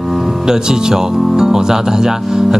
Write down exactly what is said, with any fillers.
热气球，我知道大家很